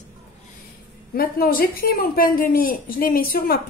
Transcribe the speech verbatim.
Maintenant, j'ai pris mon pain de mie, je l'ai mis sur ma